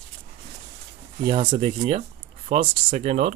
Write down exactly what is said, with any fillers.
यहाँ से देखेंगे आप फर्स्ट, सेकेंड और